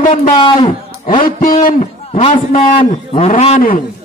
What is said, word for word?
By eighteen last man running.